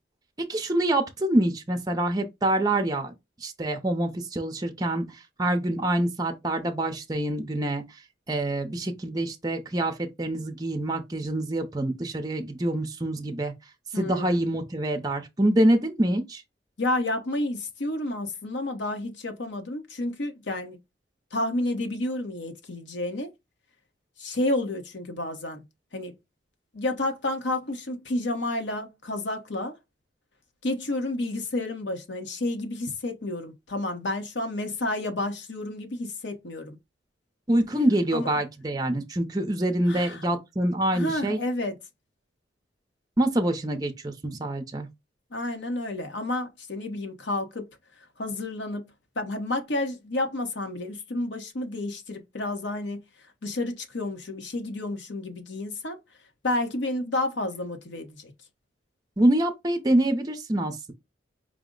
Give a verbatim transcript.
Peki şunu yaptın mı hiç? Mesela hep derler ya işte home office çalışırken her gün aynı saatlerde başlayın güne. Ee, bir şekilde işte kıyafetlerinizi giyin, makyajınızı yapın, dışarıya gidiyormuşsunuz gibi sizi daha iyi Hmm. motive eder. Bunu denedin mi hiç? Ya yapmayı istiyorum aslında ama daha hiç yapamadım. Çünkü yani tahmin edebiliyorum iyi etkileyeceğini. Şey oluyor çünkü bazen hani yataktan kalkmışım pijamayla, kazakla. Geçiyorum bilgisayarın başına. Hani şey gibi hissetmiyorum. Tamam ben şu an mesaiye başlıyorum gibi hissetmiyorum. Uykun geliyor Ama belki de yani. Çünkü üzerinde yattığın aynı ha şey evet. masa başına geçiyorsun sadece. Aynen öyle. Ama işte ne bileyim kalkıp hazırlanıp ben hani makyaj yapmasam bile üstümü başımı değiştirip biraz daha hani dışarı çıkıyormuşum, işe gidiyormuşum gibi giyinsem belki beni daha fazla motive edecek. Bunu yapmayı deneyebilirsin aslında.